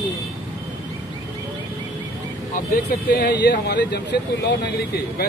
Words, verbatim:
आप देख सकते हैं ये हमारे जमशेदपुर लौ नगरी के